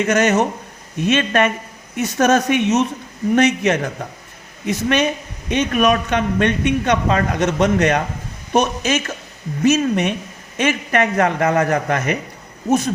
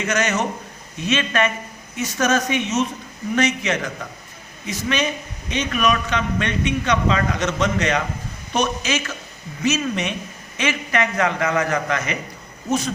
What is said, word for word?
देख रहे हो, ये टैग इस तरह से यूज़ नहीं किया जाता। इसमें एक लॉट का मेल्टिंग का पार्ट अगर बन गया तो एक बिन में एक टैग डाला जाता है, उस